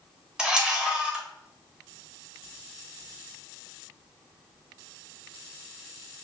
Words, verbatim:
(no speech)